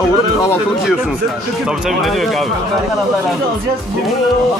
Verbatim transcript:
Vurup kahvaltılık yiyorsunuz. Tabii tabii, ne demek abi.